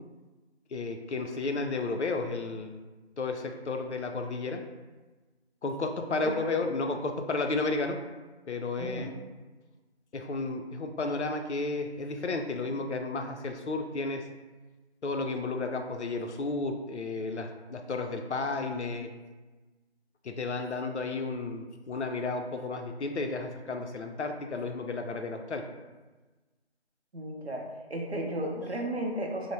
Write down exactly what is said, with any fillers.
eh, que se llenan de europeos el, todo el sector de la cordillera, con costos para europeos, no con costos para latinoamericanos, pero es, es un, es un panorama que es diferente. Lo mismo que más hacia el sur tienes todo lo que involucra campos de hielo sur, eh, las, las torres del Paine, que te van dando ahí un, una mirada un poco más distinta y te vas acercando hacia la Antártica, lo mismo que la carretera austral. Ya, este, yo realmente, o sea,